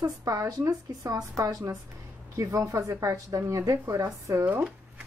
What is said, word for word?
Essas páginas, que são as páginas que vão fazer parte da minha decoração.